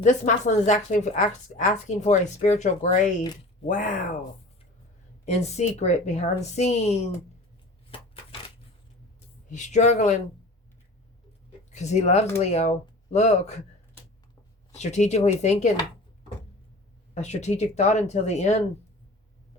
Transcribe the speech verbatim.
This masculine is actually asking for a spiritual grade. Wow. In secret, behind the scene. He's struggling because he loves Leo. Look. Strategically thinking. A strategic thought until the end.